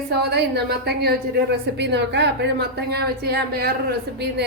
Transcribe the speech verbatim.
സോദ ഇന്ന് മത്തങ്ങ വെച്ചൊരു റെസിപ്പി നോക്കാം. അപ്പോഴും മത്തങ്ങ വെച്ച് ഞാൻ വേറൊരു റെസിപ്പി